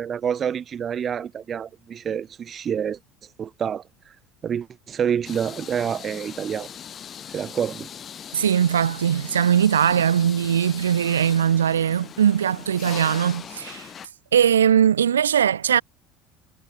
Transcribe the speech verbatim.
una cosa originaria italiana, invece il sushi è esportato, la pizza originaria è italiana, sei d'accordo? Sì, infatti, siamo in Italia, quindi preferirei mangiare un piatto italiano. E mm, invece c'è